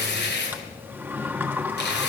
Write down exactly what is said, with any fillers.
(no speech)